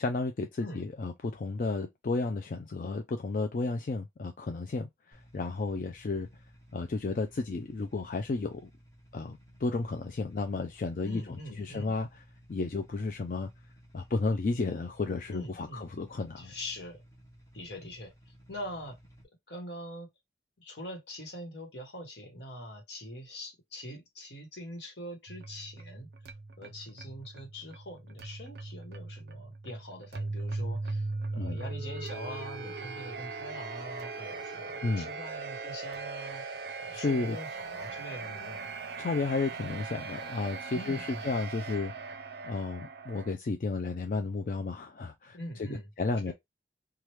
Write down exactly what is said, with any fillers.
相当于给自嗯。己，呃，不同的多样的选择，不同的多样性呃，可能性。然后也是，呃，就觉得自己如果还是有，呃，多种可能性，那么选择一嗯种继续嗯嗯。深挖，也就不是什么，呃，不能理解的，或者是无法克嗯嗯，服的困难了。是，的确的确。那刚刚除了骑三轮车我比较好奇，那骑是骑骑自行车之前和骑自行车之后，你的身体有没有什么变好的反应？比如说，呃，压嗯。力减小啊，每天变得更开朗啊，或者说吃嗯。饭更香啊，呃，睡得是更好啊之类的，有没有？差别还是挺明显的。啊，其实嗯嗯。是这样，就是，呃，我给自己定了两年半的目标嘛，嗯这个嗯，前两年是。